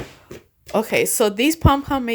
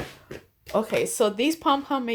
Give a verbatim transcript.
Okay, so these pom-pom